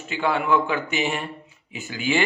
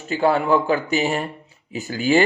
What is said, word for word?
का अनुभव करते हैं, इसलिए